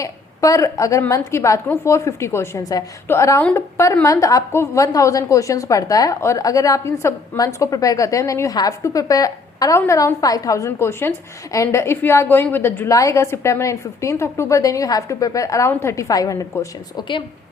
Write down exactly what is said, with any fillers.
पर अगर मंथ की बात करूँ फोर फिफ्टी क्वेश्चंस है, तो अराउंड पर मंथ आपको वन थाउजेंड क्वेश्चंस पड़ता है। और अगर आप इन सब मंथ्स को प्रिपेयर करते हैं then you have to prepare around around five thousand questions, and if you are going with the July, August, September and fifteenth October then you have to prepare around thirty-five hundred questions. Okay.